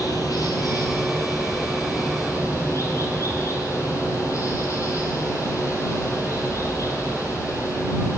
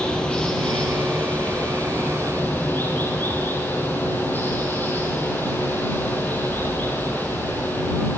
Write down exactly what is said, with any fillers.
(no speech)